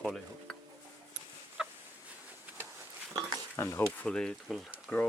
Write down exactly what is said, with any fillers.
polyhook, and hopefully it will grow.